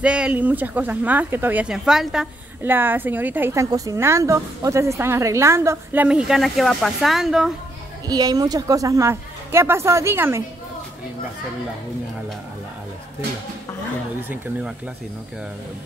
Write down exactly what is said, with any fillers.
pastel y muchas cosas más que todavía hacen falta. Las señoritas ahí están cocinando, otras están arreglando, la mexicana que va pasando y hay muchas cosas más. ¿Qué pasó? Dígame. Va a hacer las uñas a la, a la, a la Estela. Ah. Como dicen que no iba a clase y no queda...